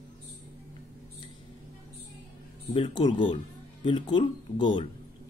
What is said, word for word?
बिल्कुल गोल, बिल्कुल गोल।